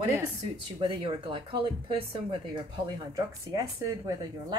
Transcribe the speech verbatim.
Whatever yeah. suits you, whether you're a glycolic person, whether you're a polyhydroxy acid, whether you're